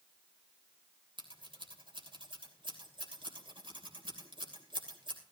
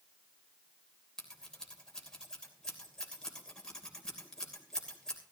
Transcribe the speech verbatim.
(no speech)